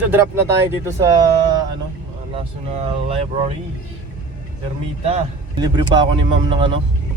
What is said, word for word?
Drop na tayo dito sa ano, National Library, Ermita. Libre pa ako ni ma'am ng ano,